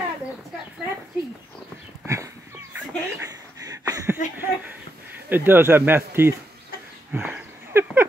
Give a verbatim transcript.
Yeah, it's got fat teeth. See? It does have meth teeth.